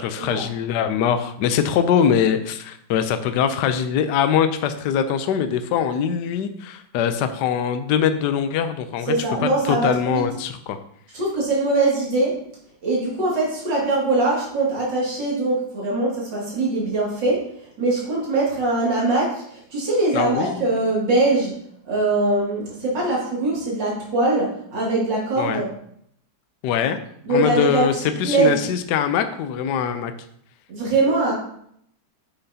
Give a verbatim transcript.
peut fragiliser à mort. Mais c'est trop beau, mais ouais, ça peut grave fragiliser, à moins que tu fasses très attention, mais des fois, en une nuit, euh, ça prend deux mètres de longueur, donc en vrai, C'est tu ça. peux pas Non, ça va très totalement être vite. sûr, quoi. Je trouve que c'est une mauvaise idée. Et du coup, en fait, sous la pergola, je compte attacher, donc faut vraiment que ça soit solide et bien fait. Mais je compte mettre un hamac. Tu sais, les Ah oui? hamacs euh, beige, euh, c'est pas de la fourrure, c'est de la toile avec de la Ouais. corde. Ouais. En Donc mode, avec un euh, petit c'est plus une plaid. assise qu'un hamac ou vraiment un hamac? Vraiment,